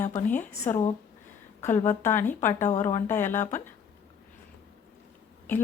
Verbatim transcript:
आपण हे सर्व खलबत्ता आणि पाटावर वंटा याला आपण